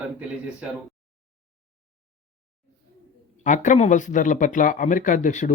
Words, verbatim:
తెలియజేశారు. అక్రమ వలసదారుల పట్ల అమెరికా అధ్యక్షుడు